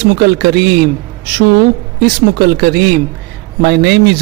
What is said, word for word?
Ismukal Kareem. Shu Ismukal Kareem. My name is